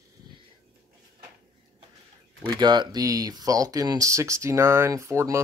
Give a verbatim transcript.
We got the Falcon sixty-nine Ford Mustang.